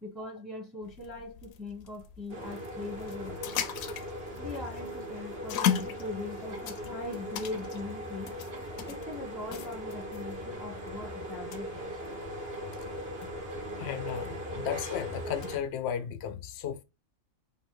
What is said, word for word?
because we are socialized to think of tea as flavorless. We aren't prepared for the actual weight of a high grade green tea. It's an assault on the definition of what a beverage is. And uh, that's when the culture divide becomes so